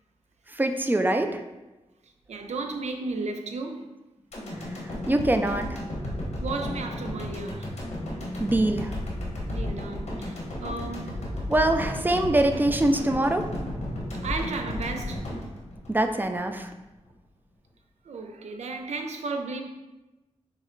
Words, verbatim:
Fits you, right? Yeah, don't make me lift you. You cannot. Watch me after one year. Deal. Kneel down. Um, Well, same dedications tomorrow? I'll try my best. That's enough. Okay, then thanks for being